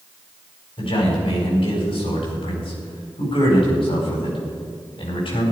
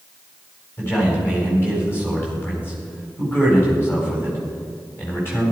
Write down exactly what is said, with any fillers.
The giant bade him give the sword to the prince, who girded himself with it. In return